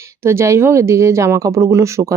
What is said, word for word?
তো যাই হোক, এদিকে জামা কাপড়গুলো শুকা